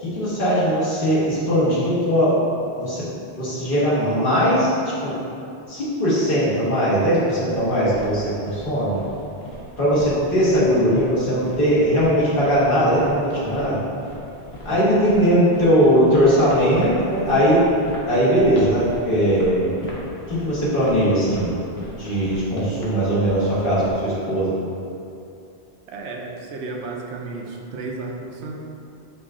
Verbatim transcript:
Que que você acha de você expandindo você você gera mais, tipo, cinco por cento a mais, dez por cento a mais que você consome, para você ter sabedoria, você não ter realmente pagar nada, realmente nada. Aí dependendo do teu, teu orçamento, aí, aí beleza, né? Porque o que, que você planeja assim, de, de consumo mais ou menos na sua casa com a sua esposa? É, seria basicamente três anos por semana.